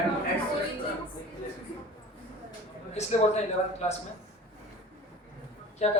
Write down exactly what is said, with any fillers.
किस लिए बोलते हैं इलेवेंथ क्लास में क्या